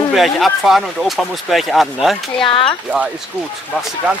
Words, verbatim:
Du Berg abfahren und Opa muss Berg an, ne? Ja. Ja, ist gut. Machst du ganz